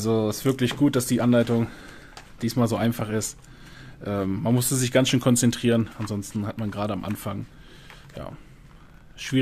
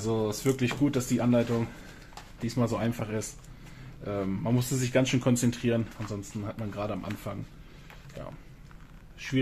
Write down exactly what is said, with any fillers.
Also ist wirklich gut, dass die Anleitung diesmal so einfach ist. Ähm, man musste sich ganz schön konzentrieren, ansonsten hat man gerade am Anfang ja,